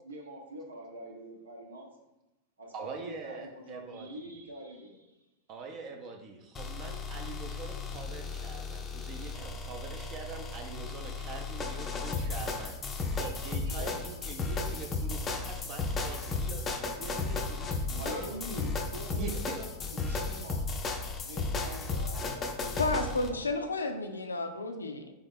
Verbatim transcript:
یه مافیا فقط رای داده پریناز. آقای عبادی آقای عبادی خب من علی موجان رو کاور کردم، روز یک کاورش کردم، علی موجان رو کردیم بیرون کردم با دیتای بود که میتونه فروخته هست باید کافی بیاد یکی چرا خودت میگی اینا رو میگی؟